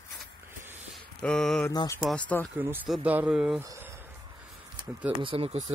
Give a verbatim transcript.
Uh, nașpa asta, că nu stă, dar uh, înseamnă că o să